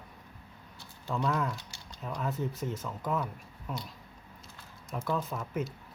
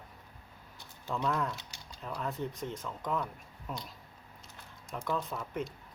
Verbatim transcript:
ต่อมา แอล อาร์ สี่สิบสี่ สองก้อนอืมแล้วก็ฝาปิด